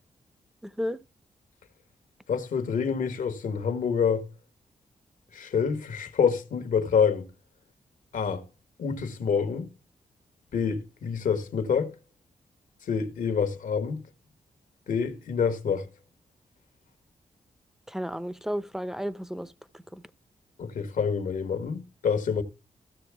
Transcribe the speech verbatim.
Aha. Was wird regelmäßig aus den Hamburger Schellfischposten übertragen? A. Utes Morgen. B. Lisas Mittag. C. Evas Abend. D. Inas Nacht. Keine Ahnung, ich glaube, ich frage eine Person aus dem Publikum. Okay, fragen wir mal jemanden. Da ist jemand.